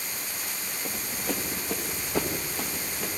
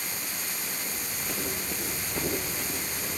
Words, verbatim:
(no speech)